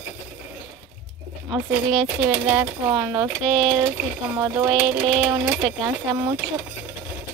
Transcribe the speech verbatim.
O silencio, ¿verdad? Con los dedos y como duele, uno se cansa mucho.